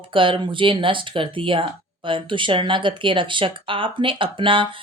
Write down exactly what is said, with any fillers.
कर मुझे नष्ट कर दिया, परंतु शरणागत के रक्षक आपने अपना